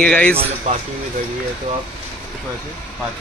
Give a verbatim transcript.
guys parking में खड़ी है तो आप